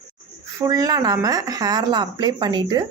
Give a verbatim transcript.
ஃபுல்லாக நாம் ஹேரில் அப்ளை பண்ணிவிட்டு